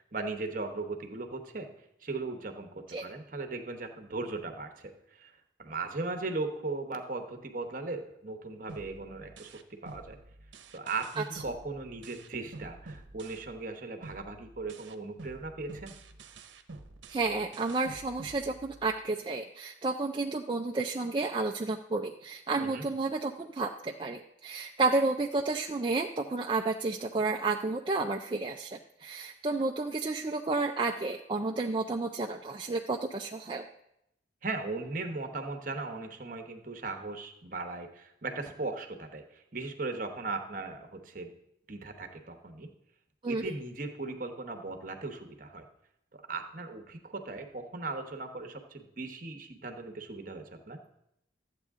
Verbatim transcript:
বা নিজের যে অগ্রগতিগুলো হচ্ছে সেগুলো উদযাপন করতে জি। পারেন। তাহলে দেখবেন যে আপনার ধৈর্যটা বাড়ছে। আর মাঝে, মাঝে লক্ষ্য বা পদ্ধতি বদলালে নতুনভাবে এগোনোর একটা শক্তি পাওয়া যায়। তো আপনি কি আচ্ছা। কখনো নিজের চেষ্টা অন্যের সঙ্গে আসলে ভাগাভাগি করে কোনো অনুপ্রেরণা পেয়েছেন? হ্যাঁ, আমার সমস্যা যখন আটকে যায়, তখন কিন্তু বন্ধুদের সঙ্গে আলোচনা করি। আর হু, হু। নতুনভাবে তখন ভাবতে পারি। তাদের অভিজ্ঞতা শুনে তখন আবার চেষ্টা করার আগ্রহটা আমার ফিরে আসে। তো নতুন কিছু শুরু করার আগে অন্যদের মতামত জানাটা আসলে কতটা সহায়ক? হ্যাঁ, অন্যের মতামত জানা অনেক সময় কিন্তু সাহস বাড়ায় বা একটা স্পষ্টতা দেয়। বিশেষ করে যখন আপনার হচ্ছে দ্বিধা থাকে তখনই। হুম। এতে নিজের পরিকল্পনা বদলাতেও সুবিধা হয়। তো আপনার অভিজ্ঞতায় কখন আলোচনা করে সবচেয়ে বেশি সিদ্ধান্ত নিতে সুবিধা হয়েছে আপনার?